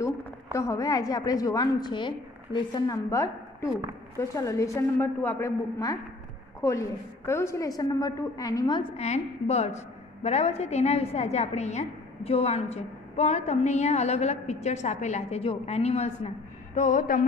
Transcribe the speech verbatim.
तो हवे आज आपणे जोवानुं छे लेसन नंबर टू। तो चलो लेसन नंबर टू आपणे बुक में खोलीए। कयुं छे lesson number two? Animals and birds. बराबर है, तेना विषे आज आपणे अहींया जोवानुं छे। पण तमने अहींया अलग अलग पिक्चर्स आपेला छे, जो एनिमल्सना। तो तमने